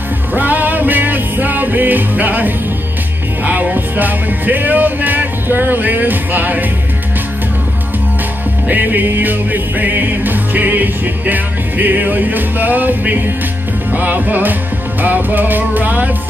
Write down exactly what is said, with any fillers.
Promise I'll be kind. I won't stop until that girl is mine. Maybe you'll be famous, chase you down until you love me. Papa, Papa, right.